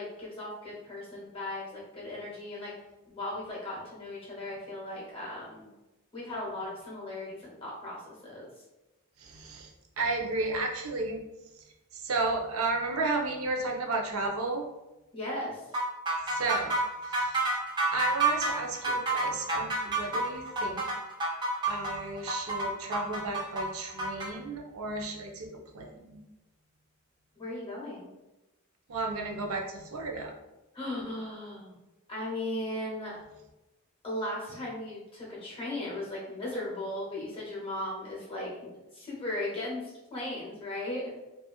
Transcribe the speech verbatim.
It gives off good person vibes, like good energy, and like while we've like gotten to know each other, I feel like um, we've had a lot of similarities in thought processes. I agree, actually. So, uh, remember how me and you were talking about travel? Yes. So, I wanted to ask you guys, um, whether you think I should travel back by train or should I take a plane? Where are you going? Well, I'm gonna go back to Florida. I mean, last time you took a train, it was like miserable, but you said your mom is like super against planes, right?